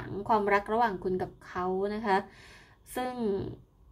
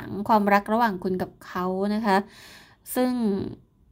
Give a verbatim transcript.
ความรักระหว่างคุณกับเขานะคะซึ่ง